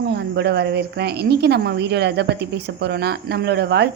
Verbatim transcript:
உங்கள் அன்போடு வரவேற்கிறேன். இன்றைக்கி நம்ம வீடியோவில் எதை பற்றி பேச போகிறோன்னா, நம்மளோட வாழ்க்கை